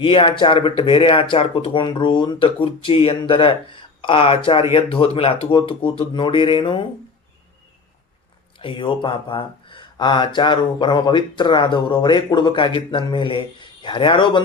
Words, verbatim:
ಈ ಆಚಾರ ಬಿಟ್ಟು ಬೇರೆ ಆಚಾರ ಕೂತ್ಕೊಂಡ್ರು ಅಂತ ಕುರ್ಚಿ ಎಂದರ ಆ ಆಚಾರ ಎದ್ದು ಹೋದ್ಮೇಲೆ ಹತ್ಕೋತು ಕೂತದ್ ನೋಡಿರೇನು? ಅಯ್ಯೋ ಪಾಪ, ಆ ಆಚಾರು ಪರಮ ಪವಿತ್ರರಾದವರು, ಅವರೇ ಕೊಡ್ಬೇಕಾಗಿತ್ತು ನನ್ನ ಮೇಲೆ. ಯಾರ್ಯಾರೋ ಬಂದು